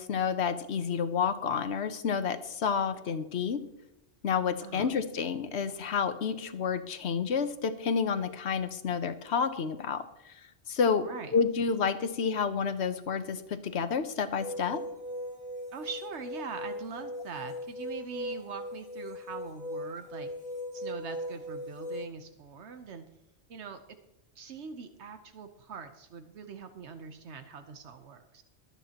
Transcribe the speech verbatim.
snow that's easy to walk on or snow that's soft and deep. Now, what's Uh-huh. interesting is how each word changes depending on the kind of snow they're talking about. So, Right. would you like to see how one of those words is put together step by step? Oh, sure. Yeah, I'd love that. Could you maybe walk me through how a word like snow that's good for building is formed? And, you know, it, seeing the actual parts would really help me understand how this all works.